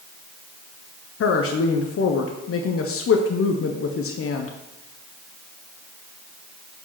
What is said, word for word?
Parrish leaned forward, making a swift movement with his hand.